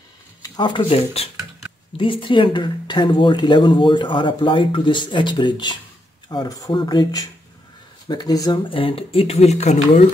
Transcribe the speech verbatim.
After that, these three hundred ten volt, eleven volt are applied to this H bridge or full bridge mechanism, and it will convert